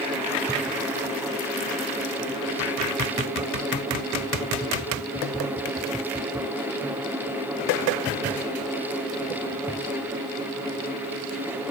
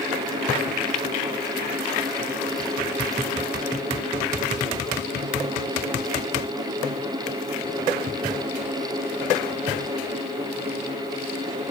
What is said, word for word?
(no speech)